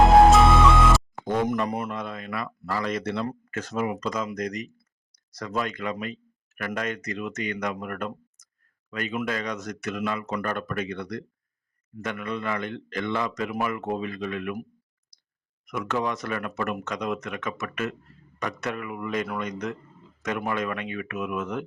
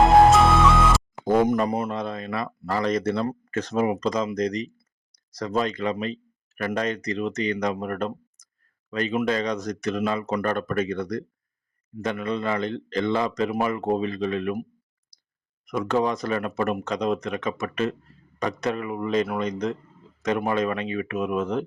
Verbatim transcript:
ஓம் நமோ நாராயணா. நாளைய தினம் டிசம்பர் முப்பதாம் தேதி செவ்வாய்க்கிழமை, ரெண்டாயிரத்தி இருபத்தி ஐந்தாம் வருடம் வைகுண்ட ஏகாதசி திருநாள் கொண்டாடப்படுகிறது. இந்த நல்ல நாளில் எல்லா பெருமாள் கோவில்களிலும் சொர்க்கவாசல் எனப்படும் கதவு திறக்கப்பட்டு பக்தர்கள் உள்ளே நுழைந்து பெருமாளை வணங்கிவிட்டு வருவது